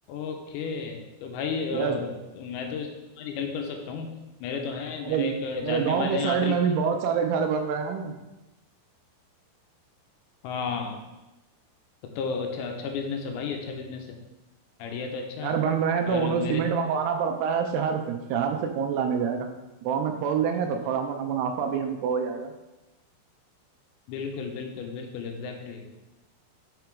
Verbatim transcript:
Okay. तो भाई अ, yes भाई। मैं तो इसमें तुम्हारी हेल्प कर सकता हूँ। मेरे तो हैं अरे मेरे एक मेरे जानने गांव के वाले यहाँ साइड पे। में भी बहुत सारे घर बन रहे हैं। हाँ। तो, तो अच्छा अच्छा बिजनेस है भाई, अच्छा बिजनेस है। आइडिया तो अच्छा घर बन रहे हैं तो है। और उन्हें मेरे सीमेंट मंगवाना पड़ता है शहर से, शहर से कौन लाने जाएगा। गांव में खोल देंगे तो थोड़ा मोटा मुनाफा भी हमको हो जाएगा। बिल्कुल बिल्कुल बिल्कुल एग्जैक्टली।